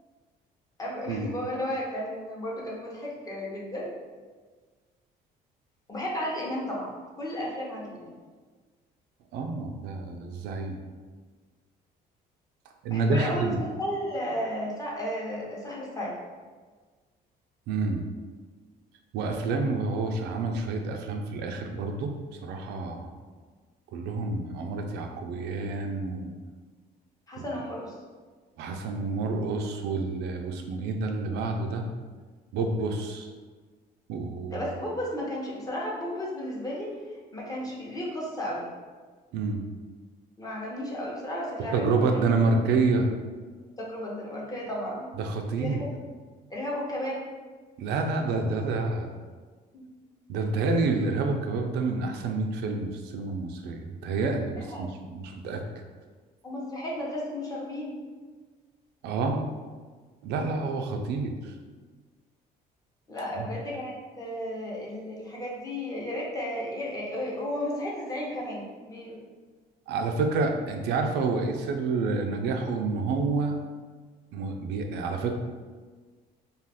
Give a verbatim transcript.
أم- مم. اللي هو كان برضه كان مضحك جدا. وبحب عادل إمام طبعا، كل أفلام عادل إمام. اه، ده الزعيم، بحب النجاح له كله. مسلسل آه، سا- آه، صاحب السعادة. مم. وافلام، وهو ش- عمل شويه افلام في الاخر برضه بصراحه، كلهم عمارة يعقوبيان و- حسن ومرقص. وحسن ومرقص وال... واسمه ايه ده اللي بعده ده، بوبوس لا و... بس بوبس ما كانش بصراحة، بوبس بالنسبة لي ما كانش ليه قصة قوي. مم. ما عجبنيش قوي بصراحة، بس التجربة كان الدنماركية التجربة الدنماركية طبعا. ده خطير. الإرهاب الإرهاب والكباب. لا لا، ده ده ده ده بتهيألي الإرهاب والكباب ده من أحسن مية فيلم في السينما المصرية، بتهيألي بس مش مش متأكد. ومسرحية مدرسة المشاغبين. اه، لا لا، هو خطير. لا بجد كانت آه، ال- الحاجات دي يا ريت، آه، ي- هو مسرحية الزعيم كمان بي... على فكرة، انت عارفة هو ايه سر نجاحه؟ ان هو م... بي... على فكرة